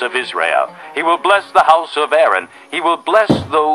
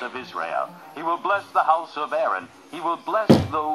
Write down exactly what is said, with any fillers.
of Israel. He will bless the house of Aaron. He will bless those